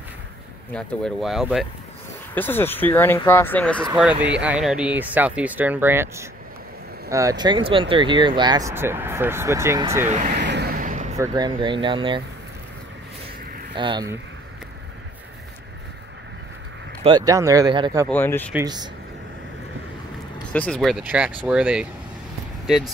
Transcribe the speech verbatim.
You have to wait a while, but this is a street running crossing. This is part of the I N R D Southeastern branch. Uh, trains went through here last to, for switching to for Graham Grain down there. Um, but down there they had a couple industries. So this is where the tracks were. They did